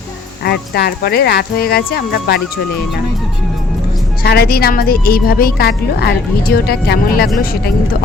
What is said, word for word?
আর তারপরে রাত হয়ে গেছে, আমরা বাড়ি চলে এলাম। সারাদিন আমাদের এইভাবেই কাটলো। আর ভিডিওটা কেমন লাগলো সেটা কিন্তু